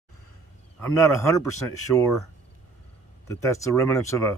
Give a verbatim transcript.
I'm not one hundred percent sure that that's the remnants of a